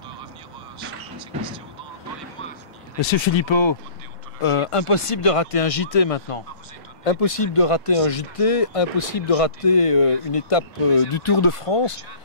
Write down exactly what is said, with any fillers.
Monsieur Philippot, euh, impossible de rater un J T maintenant. Impossible de rater un J T, impossible de rater euh, une étape euh, du Tour de France.